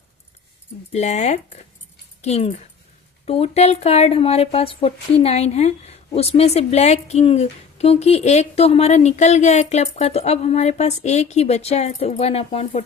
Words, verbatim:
Black king. Total card हमारे पास forty nine है, उसमें से ब्लैक किंग, क्योंकि एक तो हमारा निकल गया है क्लब का, तो अब हमारे पास एक ही बचा है, तो वन अपॉन